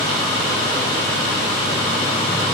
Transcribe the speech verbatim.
(no speech)